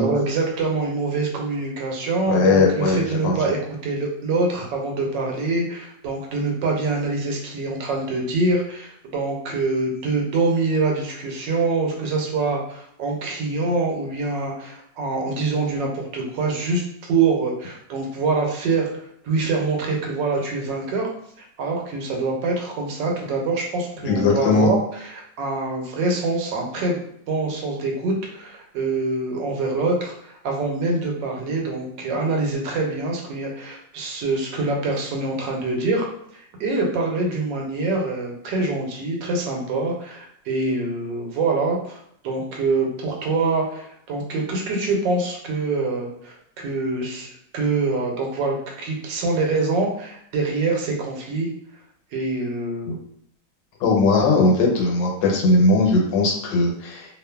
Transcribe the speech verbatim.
Exactement, une mauvaise communication, Ouais, donc le ouais, fait de je ne pense, pas ouais. écouter le- l'autre avant de parler, donc de ne pas bien analyser ce qu'il est en train de dire, donc euh, de dominer la discussion, que ce soit en criant ou bien en, en disant du n'importe quoi, juste pour euh, donc voilà faire lui faire montrer que voilà tu es vainqueur, alors que ça doit pas être comme ça. Tout d'abord, je pense qu'on doit avoir Exactement. un vrai sens, un très bon sens d'écoute euh, envers l'autre avant même de parler. Donc, analyser très bien ce que, ce, ce que la personne est en train de dire et le parler d'une manière euh, très gentille, très sympa. Et euh, voilà. Donc, euh, pour toi, donc, euh, qu'est-ce que tu penses que, euh, que, que euh, donc voilà, qui, qui sont les raisons derrière ces conflits? Et euh, Pour moi, en fait, moi, personnellement, je pense que